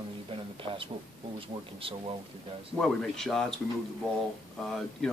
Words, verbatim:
You've been in the past. What, what was working so well with you guys? Well, we made shots. We moved the ball. Uh, you know.